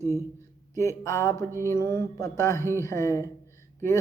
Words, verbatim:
ਸੀ ਕਿ ਆਪ ਜੀ ਨੂੰ ਪਤਾ ਹੀ ਹੈ ਕਿ